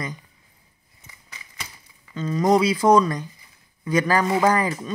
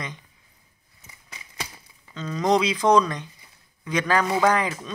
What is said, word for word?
này, Mobifone này, Việt Nam Mobile cũng